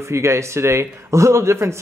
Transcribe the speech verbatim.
for you guys today. A little different